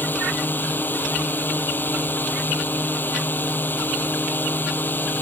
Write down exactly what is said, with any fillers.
(no speech)